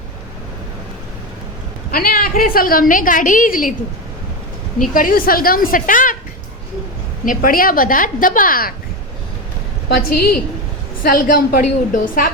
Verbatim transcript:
અને આખરે સલગમને ગાડી જ લીધું. નીકળ્યું સલગમ સટાક ને પડ્યા બધા દબાક. પછી સલગમ પડ્યું ડોસા